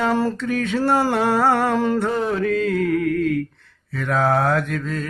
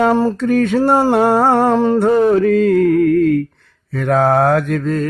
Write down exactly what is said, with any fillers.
রাম কৃষ্ণ নাম ধরি রাজবে।